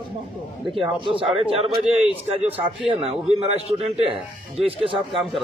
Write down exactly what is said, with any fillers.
देखिए हम तो साढ़े चार बजे इसका जो साथी है ना वो भी मेरा स्टूडेंट है जो इसके साथ काम कर